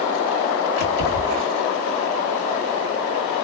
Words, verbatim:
(no speech)